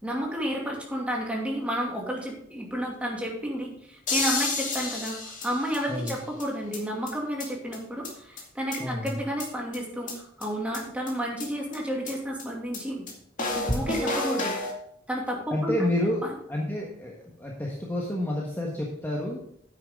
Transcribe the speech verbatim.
నమ్మకం ఏర్పరచుకుంటానికండి మనం ఒకళ్ళు చెప్ ఇప్పుడు నాకు తను చెప్పింది నేను అమ్మాయికి చెప్పాను కదా, ఆ అమ్మాయి ఎవరికి చెప్పకూడదండి. నమ్మకం మీద చెప్పినప్పుడు తనకి తగ్గట్టుగానే స్పందిస్తూ అవునా తను మంచి చేసినా చెడు చేసినా స్పందించి ఊకే చెప్పకూడదు. తను తప్పు అంటే మీరు అంటే టెస్ట్ కోసం మొదటిసారి చెప్తారు.